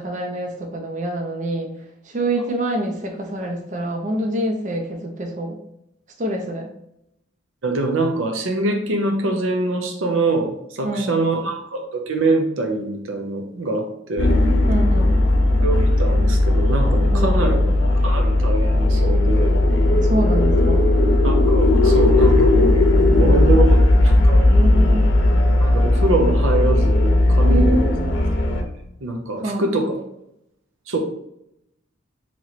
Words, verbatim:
課題のやつとかでも嫌なのに、週いち毎日せかされてたら、ほんと人生削ってそう。ストレスで。いやでもなんか「進撃の巨人」の人の作者のなんかドキュメンタリーみたいのがあって、うんうん、それを見たんですけど、なんかね、かなりかなり大変そうで。そうなんですか。なんかそうなんかお風呂とか、お風呂も入らずに髪をなんか服とかちょっ